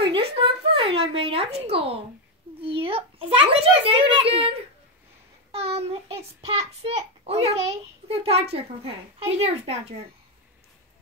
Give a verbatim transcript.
This is my friend I made at school. Yep. Is that What's the your name again? Um, it's Patrick. Oh, okay. Yeah. Okay, Patrick. Okay. Hi. His name is Patrick.